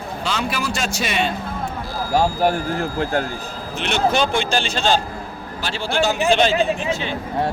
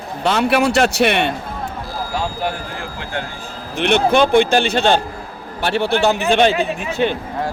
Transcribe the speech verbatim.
দাম কেমন চাচ্ছেন? দাম চাচ্ছি দুই লক্ষ পঁয়তাল্লিশ দুই লক্ষ পঁয়তাল্লিশ হাজার। পাটিপত্র দাম দিচ্ছে ভাই? দিচ্ছে